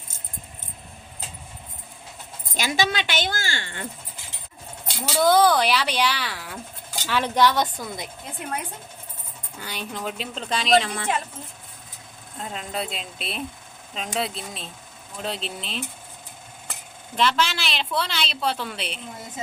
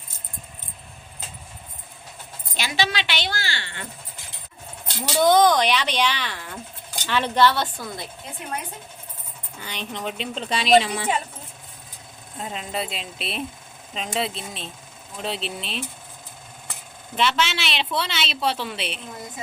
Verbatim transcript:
ఎంతమ్మా టైమా? మూడు యాభైయా? నాలుగు కావస్తుంది. ఇంక వడ్డింపులు కానీనమ్మా. రెండో గంటి, రెండో గిన్నె, మూడో గిన్నె. గబానా ఫోన్ ఆగిపోతుంది.